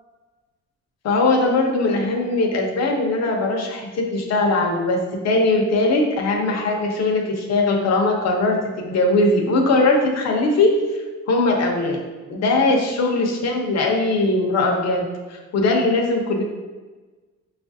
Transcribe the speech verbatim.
فهو ده برضو من أهم الأسباب إن أنا برشح الست تشتغل عنده. بس تاني وتالت أهم حاجة شغلة الشاغل طالما قررتي تتجوزي وقررتي تخلفي هما الأولاد. ده الشغل الشاغل لأي امرأة بجد، وده اللي لازم كلنا